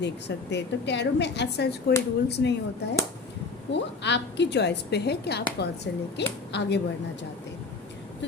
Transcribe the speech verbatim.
देख सकते हैं। तो टैरो में ऐसा कोई रूल्स नहीं होता है, वो आपकी चॉइस पे है कि आप कौन से लेके आगे बढ़ना चाहते हैं।